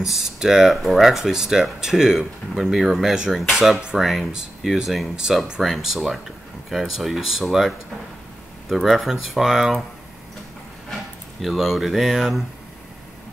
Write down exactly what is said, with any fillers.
step, or actually step two, when we were measuring subframes using subframe selector. Okay, so you select the reference file, you load it in,